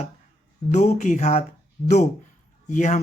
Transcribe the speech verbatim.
दो की घात दो, ये हम